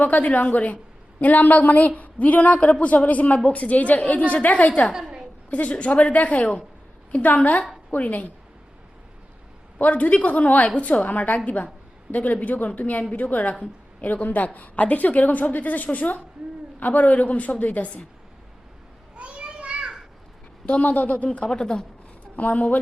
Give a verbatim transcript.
বকা দিল আঙ্গরে নিলে আমরা মানে ভিডিও না করে পুষা বলেছি মা বকছে যে এই এই জিনিসটা দেখাইতা সবাই দেখায়ও কিন্তু আমরা করি নাই পরে যদি কখনো হয় বুঝছো আমার ডাক দিবা দেখলে ভিডিও করুন তুমি আমি ভিডিও করে রাখুন এরকম ডাক আর দেখছো কিরকম শব্দ হইতেছে শ্বশুর আবার ওই রকম শব্দ হইতেছে দাও মা দাও দাও তুমি খাবারটা দাও আমার মোবাইল